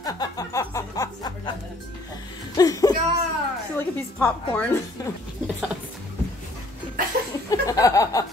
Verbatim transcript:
God. She's like a piece of popcorn. Yes.